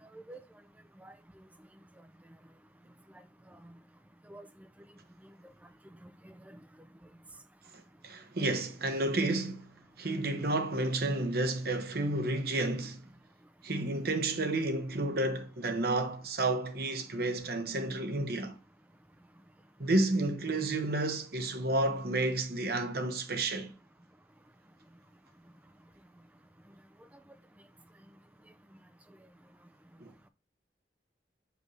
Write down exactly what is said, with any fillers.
I always wondered why those names are there. It's like uh, he was literally bringing the country together with the words. Yes, and notice he did not mention just a few regions. He intentionally included the north, south, east, west, and central India. This inclusiveness is what makes the anthem special. Yeah. And uh, what about the next line? Vindhya Himachal Yamuna?